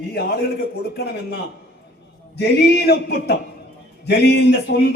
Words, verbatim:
ഈ ആളുകൾക്ക് കൊടുക്കണമെന്ന ജലീൽ ഒപ്പിട്ട ജലീലിന്റെ സ്വന്തം